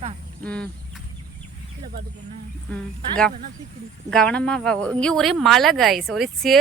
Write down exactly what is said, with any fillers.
கவனமா இங்கே ஒரே மழை காய்ஸ், ஒரே